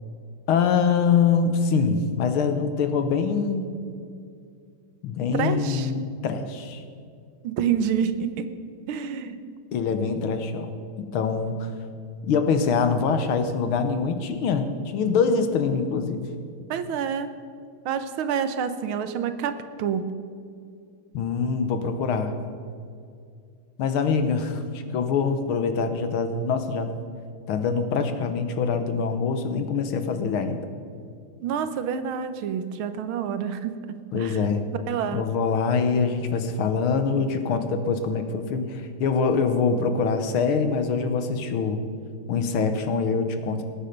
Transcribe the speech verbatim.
Ah, sim, mas é um terror bem, Trash? bem trash. Entendi. Ele é bem trashão. Então, e eu pensei, ah, não vou achar isso em lugar nenhum. E tinha, tinha dois streams, inclusive. Pois é. Eu acho que você vai achar assim. Ela chama Capitu. Hum, vou procurar. Mas, amiga, acho que eu vou aproveitar que já tá, nossa, já tá dando praticamente o horário do meu almoço, eu nem comecei a fazer ele ainda. Nossa, verdade. Já tá na hora. Pois é. Vai Eu lá. vou lá e a gente vai se falando, eu te conto depois como é que foi o filme. Eu vou, eu vou procurar a série, mas hoje eu vou assistir o, o Inception e aí eu te conto